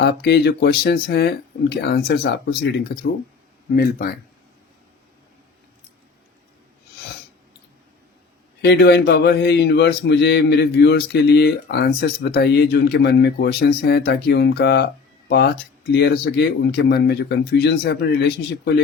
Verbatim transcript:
आपके जो क्वेश्चंस हैं उनके आंसर्स आपको इस रीडिंग के थ्रू मिल पाए। हे डिवाइन पावर, हे यूनिवर्स, मुझे मेरे व्यूअर्स के लिए आंसर्स बताइए जो उनके मन में क्वेश्चंस हैं, ताकि उनका पाथ क्लियर हो सके, उनके मन में जो कंफ्यूजन है अपने रिलेशनशिप को लेकर